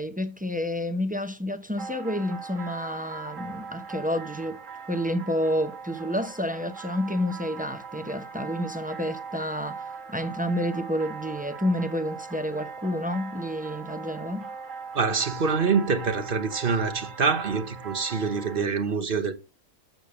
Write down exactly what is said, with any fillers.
perché mi piac- piacciono sia quelli, insomma, archeologici, quelli un po' più sulla storia, mi piacciono anche i musei d'arte in realtà, quindi sono aperta a entrambe le tipologie. Tu me ne puoi consigliare qualcuno lì a Genova? Guarda, sicuramente per la tradizione della città io ti consiglio di vedere il Museo del